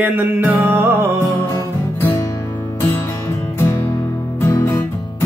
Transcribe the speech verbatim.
in the know.